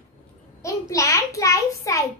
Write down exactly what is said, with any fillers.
In plant life cycle,